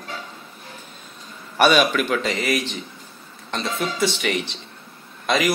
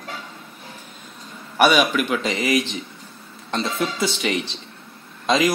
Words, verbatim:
அது அப்படிப்பட்ட ஏஜ், அந்த ஃபிஃப்த் ஸ்டேஜ் அறிவு